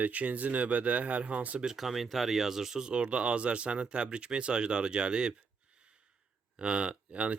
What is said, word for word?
İkinci növbədə hər hansı bir kommentari yazırsınız. Orada Azərsanat təbrik mesajları gəlib. Yəni